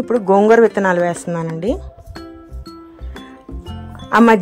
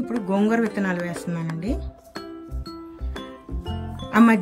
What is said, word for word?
ఇప్పుడు గోంగూర విత్తనాలు వేస్తున్నానండి. ఆ